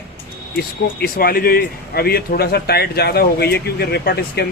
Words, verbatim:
इसको इस वाली जो अभी ये थोड़ा सा टाइट ज़्यादा हो गई है क्योंकि रिपट इसके